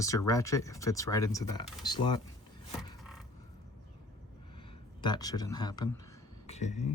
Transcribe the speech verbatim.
Mister Ratchet, it fits right into that slot. That shouldn't happen. Okay.